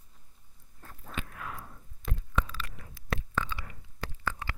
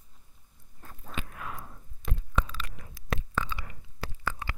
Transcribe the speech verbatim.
tickle, tickle, tickle.